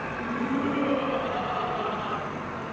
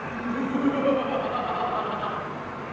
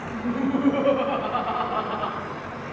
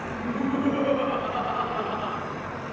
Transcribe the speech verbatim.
(no speech)